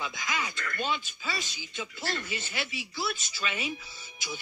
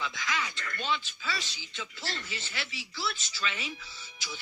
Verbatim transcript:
But Hat wants Percy to pull his heavy goods train to